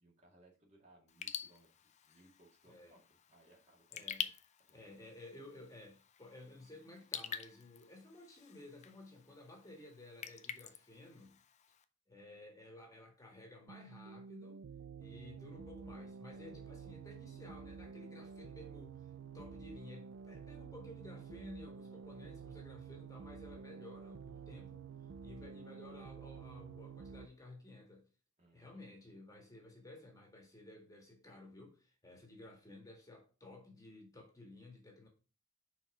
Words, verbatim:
E um carro elétrico durar mil quilômetros, mil e poucos quilômetros, é. Aí acaba. É, é, é, é, eu, eu, é, eu não sei como é que tá, mas o, essa motinha mesmo, essa motinha, quando a bateria dela é de grafeno, é, ela, ela carrega mais rápido e dura um pouco mais. Mas é tipo assim, até inicial, né? Daquele grafeno mesmo top de linha. Pega um pouquinho de grafeno em alguns componentes, usa grafeno e tal, mas ela melhora o tempo e, e melhora a, a, a quantidade de carga que entra. Realmente, vai ser, vai ser interessante, mas vai ser, deve, deve ser caro, viu? Essa de grafeno deve ser a top de, top de linha de tecnologia.